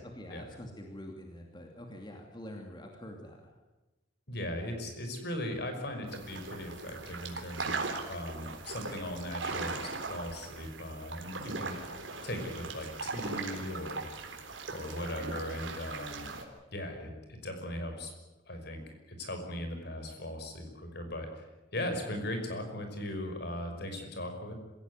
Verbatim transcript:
Okay, yeah, I was gonna say root in it, but okay, yeah, valerian root, I've heard that. Yeah, it's it's really I find it to be pretty effective in terms of um, something all natural to fall asleep on. And you can take it with like tea or, or whatever, and um, yeah, it, it definitely helps. I think it's helped me in the past fall asleep quicker. But yeah, it's been great talking with you. Uh, thanks for talking with